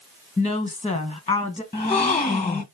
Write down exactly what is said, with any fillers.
No, sir. I'll...